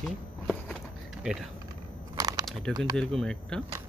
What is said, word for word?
এটা এটা কিন্তু এরকম একটা